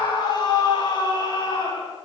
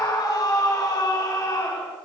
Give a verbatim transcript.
(no speech)